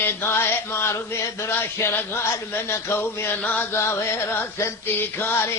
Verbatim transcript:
دائما ربي برا شرقال من قومي نازا ويرا سنتي كاري